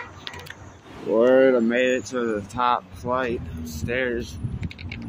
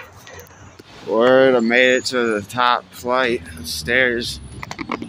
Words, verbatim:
Word, I made it to the top flight of stairs.